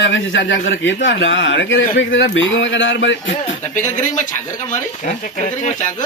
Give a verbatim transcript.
Yang si Sanjang keur kita, dah. Rek rek kita bingung kadahar balik. Tapi kan gering mah cager kamari. Kan gering mah cager.